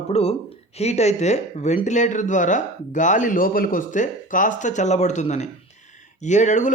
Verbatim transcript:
అప్పుడు హీట్ అయితే వెంటిలేటర్ ద్వారా గాలి లోపలికి వస్తే కాస్త చల్లబడుతుందని. ఏడు అడుగుల